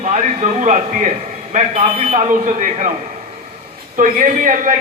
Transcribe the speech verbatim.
बारिश जरूर आती है, मैं काफी सालों से देख रहा हूँ, तो ये भी अल्लाह